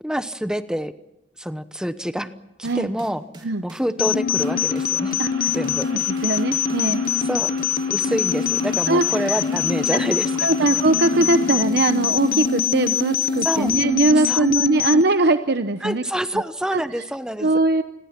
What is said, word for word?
まあ、全てその通知が来はい。ても、うん。もう封筒で来るわけですよね、あ、全部。そうですよね。ええ。そう、薄いんです。だからもうあ、これはダメじゃないですか。なんか合格だったらね、あの、大きくて分厚くそう、てね、入学そう。のね、案内が入ってるんですはい、よね、きっと。そうそう、そうなんですそうなんです。そういう